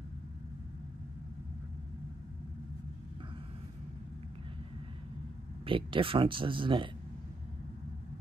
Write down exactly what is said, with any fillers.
Big difference, isn't it?